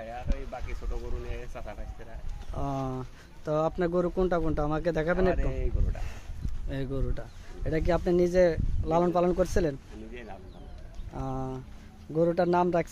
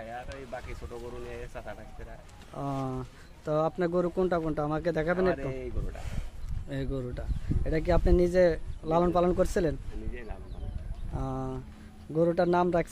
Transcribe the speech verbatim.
আর ওই বাকি ছোট গরু নিয়ে চাচা রাখছে। ও তো আপনার গরু কোনটা কোনটা আমাকে দেখাবেন একটু? এই গরুটা। এই গরুটা এটা কি আপনি নিজে লালন পালন করছিলেন? নিজে লালন। গরুটার নাম রাখছেন?